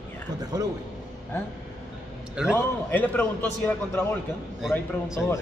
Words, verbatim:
¿Contra Holloway? ¿Ah? No, él le preguntó si era contra Volkan, por ahí preguntó Jorge.